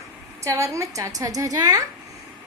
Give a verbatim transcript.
चा वर्ग में चार छह जाना,